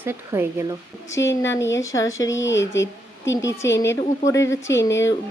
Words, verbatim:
Set হয়ে গেল। Chain না নিয়ে সরাসরি এই যে তিনটি চেইনের উপরের চেইনের